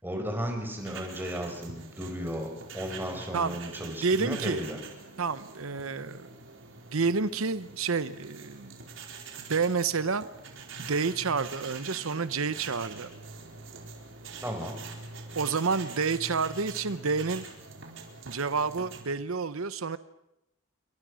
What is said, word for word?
Orada hangisini önce yazdım duruyor, ondan sonra tamam. onu çalıştırıyor. Diyelim ki, belli. tamam, e, diyelim ki şey, B mesela D'yi çağırdı önce, sonra C'yi çağırdı. Tamam. O zaman D'yi çağırdığı için D'nin cevabı belli oluyor, sonra